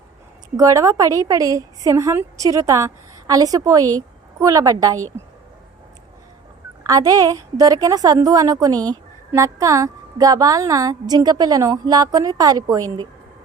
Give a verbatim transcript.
గొడవ పడి పడి సింహం చిరుత అలసిపోయి కూలబడ్డాయి. అదే దొరికిన సందు అనుకుని నక్క గబాల్న జింకపిల్లను లాక్కొని పారిపోయింది.